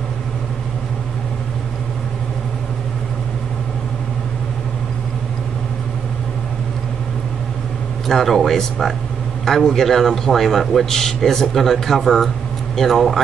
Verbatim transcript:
Not always, but I will get unemployment, which isn't going to cover, you know,